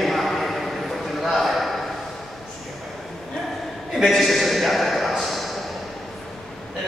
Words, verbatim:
in generale, invece si è altre classi.